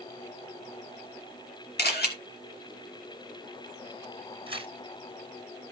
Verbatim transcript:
(no speech)